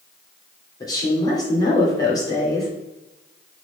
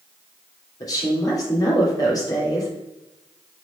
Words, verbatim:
But she must know of those days.